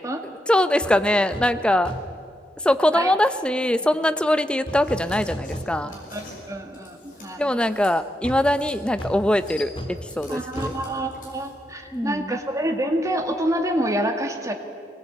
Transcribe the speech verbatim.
そうですかね。なんかそう子供だし、そんなつもりで言ったわけじゃないじゃないですか。でもなんかいまだになんか覚えてるエピソードですね。なんかそれ全然大人でもやらかしちゃう